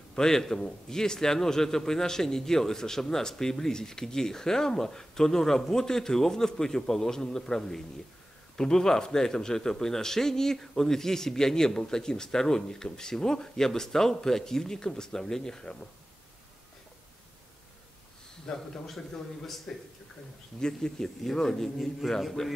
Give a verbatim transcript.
Поэтому, если оно жертвоприношение делается, чтобы нас приблизить к идее храма, то оно работает ровно в противоположном направлении. Побывав на этом жертвоприношении, он говорит, если бы я не был таким сторонником всего, я бы стал противником восстановления храма. Да, потому что дело не в эстетике, конечно. Нет, нет, нет, его не, не, не правда.